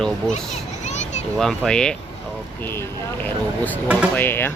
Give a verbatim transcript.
Aerobus uang paye. Oke, Aerobus uang paye ya.